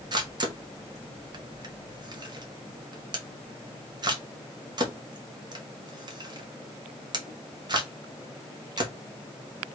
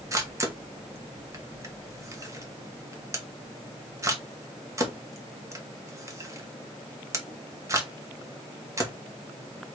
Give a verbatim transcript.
(no speech)